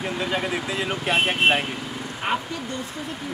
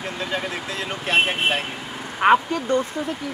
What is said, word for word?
अंदर जाके देखते हैं ये लोग क्या क्या खिलाएंगे। आपके दोस्तों से